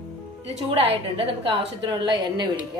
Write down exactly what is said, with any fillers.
ഇത് ചൂടായിട്ടുണ്ട്. നമുക്ക് ആവശ്യത്തിനുള്ള എണ്ണ ഒഴിക്കാം.